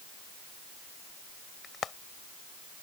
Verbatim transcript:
(no speech)